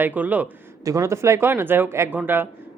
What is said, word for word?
fly করলো দুই ঘন্টা তো ফ্লাই করে না, যাই হোক এক ঘন্টা